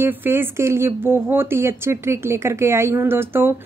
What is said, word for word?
ये फेस के लिए बहुत ही अच्छी ट्रिक लेकर के आई हूँ दोस्तों।